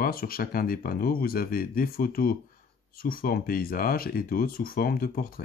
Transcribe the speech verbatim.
Sur chacun des panneaux, vous avez des photos sous forme paysage et d'autres sous forme de portrait.